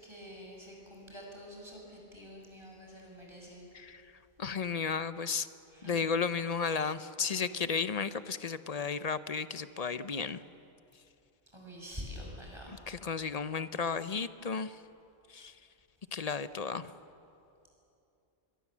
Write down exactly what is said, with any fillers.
que se cumpla todos sus objetivos, mi vaga se lo merece. Ay, mi vaga, pues le digo lo mismo, ojalá, si se quiere ir, marica, pues que se pueda ir rápido y que se pueda ir bien. Uy, sí, ojalá. Que consiga un buen trabajito y que la dé toda.